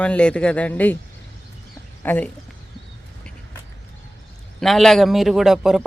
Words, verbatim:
లేదు కదండి. అది నాలాగా మీరు కూడా పొరపాటు